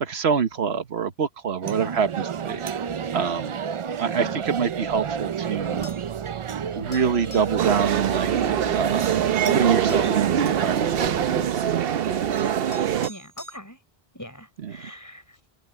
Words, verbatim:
like a sewing club or a book club or whatever happens to be. Um, I, I think it might be helpful to really double down on like uh, putting yourself in these environments. Yeah. Okay. Yeah. Yeah.